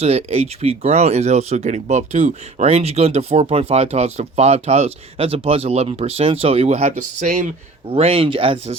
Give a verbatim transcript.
the H P ground is also getting buffed too. Range going to four point five tiles to five tiles. That's a plus eleven percent. So it will have the same range as the